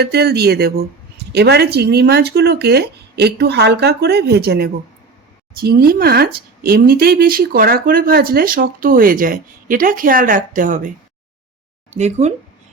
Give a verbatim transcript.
তেল দিয়ে দেব। এবারে চিংড়ি মাছগুলোকে একটু হালকা করে ভেজে নেব। চিংড়ি মাছ এমনিতেই বেশি কড়া করে ভাজলে শক্ত হয়ে যায়, এটা খেয়াল রাখতে হবে। দেখুন